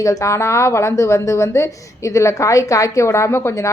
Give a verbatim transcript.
தானாக வளர்ந்து வந்து வந்து இதில் காய் காய்க்க விடாமல் கொஞ்ச நாள்